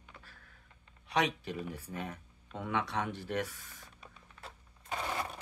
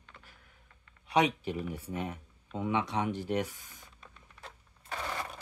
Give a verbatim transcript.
入ってるんですね。こんな感じです。